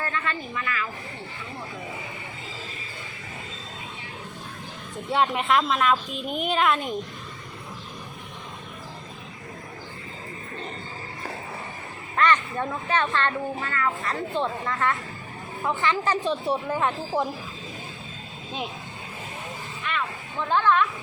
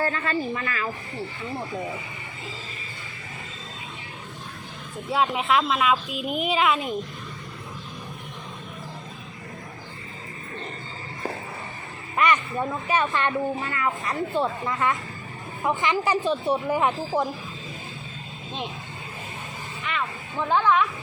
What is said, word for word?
นะคะนี่มะนาวนี่ทั้งหมดเลยสุดยอดไหมคะมะนาวปีนี้นะคะนี่ไปเดี๋ยวนกแก้วพาดูมะนาวคั้นสดนะคะเขาคั้นกันสดๆเลยค่ะทุกคนนี่อ้าวหมดแล้วเหรอ